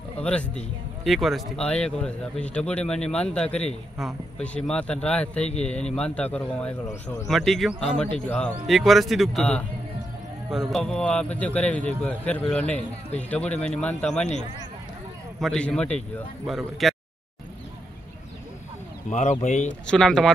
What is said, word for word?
વર્ષથી એક વર્ષથી હા એક વર્ષ પછી ઢબુડીમાં માનતા કરી પછી માતાને રાહત થઈ ગઈ એની માનતા કરવામાં આવેલો છો મટી ગયો હા મટી ગયો હા એક વર્ષથી દુખતું હતું બરોબર આ બધું કરાવી દીધું ફેર પડ્યો નહીં પછી ઢબુડીમાં માનતા માની મટી મટી ગયો બરોબર મારો ભાઈ શું નામ તમારું